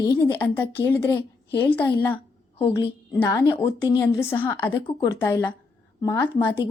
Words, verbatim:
ಏನಿದೆ ಅಂತ ಕೇಳಿದ್ರೆ ಹೇಳ್ತಾ ಇಲ್ಲ. ಹೋಗ್ಲಿ, ನಾನೇ ಓದ್ತೀನಿ ಅಂದರೂ ಸಹ ಅದಕ್ಕೂ ಕೊಡ್ತಾ ಇಲ್ಲ. ಮಾತು ಮಾತಿಗೂ